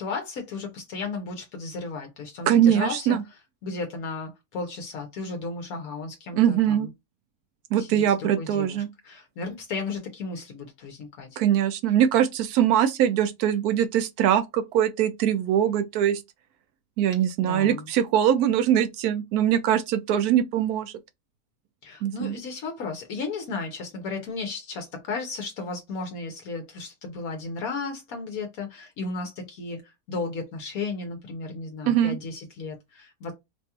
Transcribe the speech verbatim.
ситуации ты уже постоянно будешь подозревать. То есть он задержался Конечно. где-то на полчаса, ты уже думаешь: "Ага, он с кем-то Мгм. там Вот и сидит я с про другой то же. девушкой". Наверно, постоянно уже такие мысли будут возникать. Конечно, мне кажется, с ума сойдёшь, то есть будет и страх какой-то, и тревога, то есть я не знаю. Или к Да. психологу нужно идти, но мне кажется, тоже не поможет. Не Ну, знаю. здесь вопрос. Я не знаю, честно говоря, это мне щ часто кажется, что, возможно, если это что-то было один раз там где-то, и у нас такие долгие отношения, например, не знаю, Мгм. пять десять лет, вот